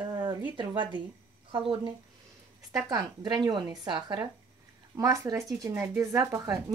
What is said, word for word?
э, литр воды холодный, стакан граненый сахара, масло растительное без запаха.